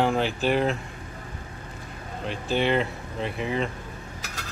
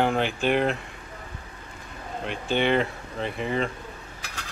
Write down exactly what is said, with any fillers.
Right there, right there, right here.